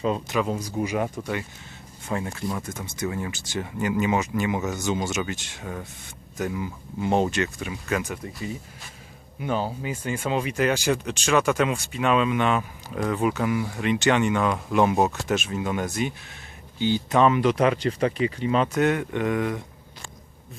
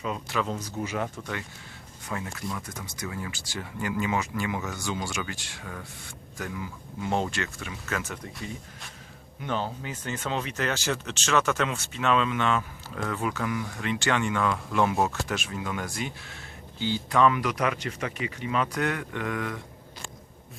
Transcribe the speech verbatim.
trawą wzgórza. Tutaj fajne klimaty tam z tyłu. Nie wiem, czy się, nie, nie, mo nie mogę zoomu zrobić w tym modzie, w którym kręcę w tej chwili. No, miejsce niesamowite. Ja się trzy lata temu wspinałem na wulkan Rinjani na Lombok, też w Indonezji. I tam dotarcie w takie klimaty